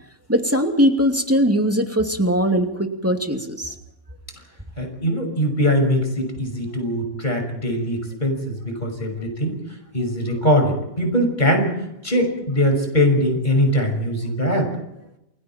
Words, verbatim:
But some people still use it for small and quick purchases. Uh, you know, U P I makes it easy to track daily expenses because everything is recorded. People can check their spending anytime using the app.